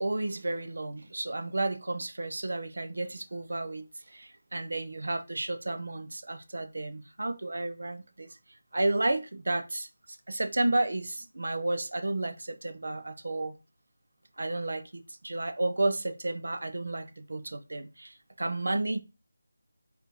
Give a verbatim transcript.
always very long. So I'm glad it comes first so that we can get it over with. And then you have the shorter months after them. How do I rank this? I like that S- September is my worst. I don't like September at all. I don't like it. July, August, September, I don't like the both of them. I can manage